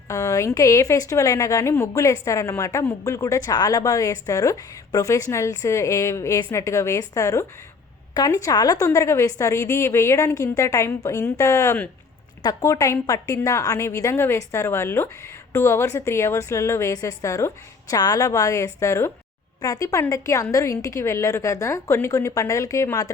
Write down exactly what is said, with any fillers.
ఇంకా ఏ ఫెస్టివల్ అయినా కానీ ముగ్గులు వేస్తారన్నమాట. ముగ్గులు కూడా చాలా బాగా వేస్తారు, ప్రొఫెషనల్స్ ఏ వేసినట్టుగా వేస్తారు, కానీ చాలా తొందరగా వేస్తారు. ఇది వేయడానికి ఇంత టైం ఇంత తక్కువ టైం పట్టిందా అనే విధంగా వేస్తారు వాళ్ళు. టూ అవర్స్ త్రీ అవర్స్లలో వేసేస్తారు, చాలా బాగా వేస్తారు. ప్రతి పండగకి అందరూ ఇంటికి వెళ్ళరు కదా, కొన్ని కొన్ని పండగలకి మాత్రం